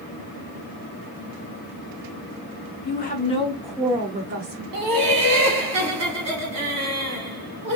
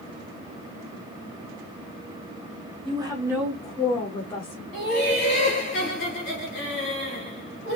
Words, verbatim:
You have no quarrel with us.